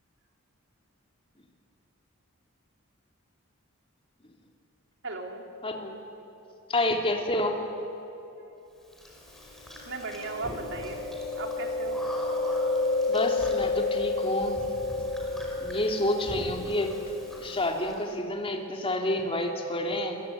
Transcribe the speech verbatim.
Hello. Hello. हाय, कैसे हो? मैं बढ़िया हूँ, आप बताइए, आप कैसे हो? बस मैं तो ठीक हूँ। ये सोच रही हूँ कि अब शादियों का सीजन है, इतने सारे इनवाइट्स पड़े हैं।